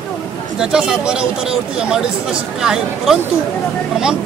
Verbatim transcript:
ज्याच्या सातबारा उतार्यावरती M I D सीचा शिक्का आहे, परंतु प्रमाण